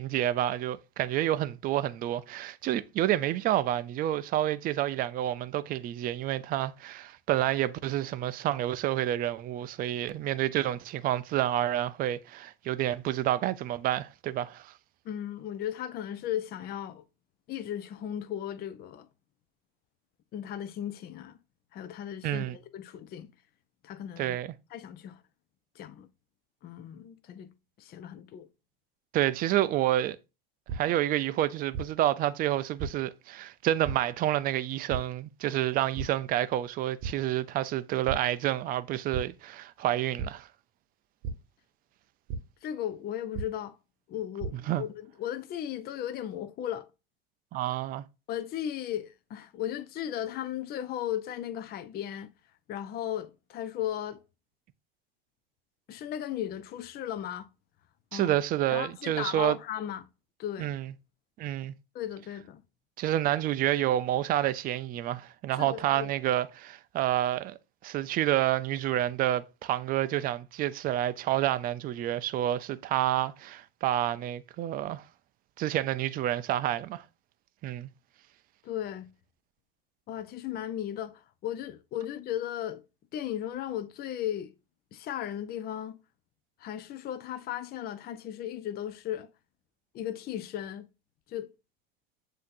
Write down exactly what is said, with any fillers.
情节吧，就感觉有很多很多，就有点没必要吧。你就稍微介绍一两个，我们都可以理解，因为他本来也不是什么上流社会的人物，所以面对这种情况，自然而然会有点不知道该怎么办，对吧？嗯，我觉得他可能是想要一直去烘托这个，嗯，他的心情啊，还有他的现在的嗯，这个处境，他可能对。太想去讲了，嗯，他就写了很多。对，其实我还有一个疑惑，就是不知道他最后是不是真的买通了那个医生，就是让医生改口说，其实他是得了癌症，而不是怀孕了。这个我也不知道，我我我的我的记忆都有点模糊了。啊，我的记忆，唉我就记得他们最后在那个海边，然后他说是那个女的出事了吗？嗯，是的，是的，然后去就是打包说，她嘛。对，嗯嗯，对的，对的，就是男主角有谋杀的嫌疑嘛，然后是的，是他的，那个呃死去的女主人的堂哥就想借此来敲诈男主角，说是他把那个之前的女主人杀害了嘛。嗯对。哇，其实蛮迷的。我就我就觉得电影中让我最吓人的地方，还是说他发现了他其实一直都是一个替身，就